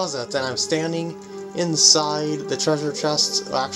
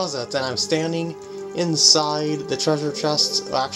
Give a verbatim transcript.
and I'm standing inside the treasure chests. Actually,